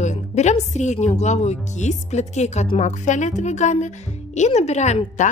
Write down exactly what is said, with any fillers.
Берем среднюю угловую кисть, сплит-кейк от мак в фиолетовой гамме и набираем так,